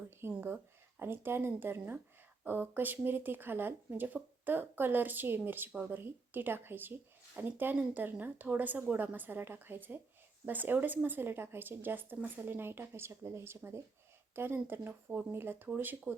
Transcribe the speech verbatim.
हिंग आणि त्यानंतरनं कश्मीरी तिखा लाल म्हणजे फक्त कलरची मिरची पावडर ही ती टाकायची आणि त्यानंतरनं थोडासा गोडा मसाला टाकायचा आहे. बस एवढेच मसाले टाकायचे, जास्त मसाले नाही टाकायचे आपल्याला ह्याच्यामध्ये. त्यानंतरनं फोडणीला थोडीशी कोथिंबीर